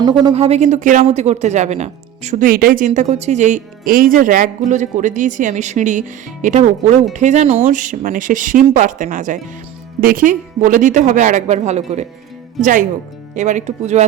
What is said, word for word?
অন্য কোনোভাবে কিন্তু কেরামতি করতে যাবে না। শুধু এটাই চিন্তা করছি যে এই যে র্যাকগুলো যে করে দিয়েছি আমি সিঁড়ি, এটার উপরে উঠে যেন মানে সে শিম পারতে না যায়। দেখি বলে দিতে হবে আর একবার ভালো করে। যাই হোক, এবার একটু পুজো